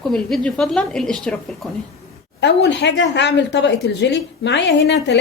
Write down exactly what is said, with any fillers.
لكم الفيديو فضلا الاشتراك في القناه. اول حاجه هعمل طبقه الجيلي. معايا هنا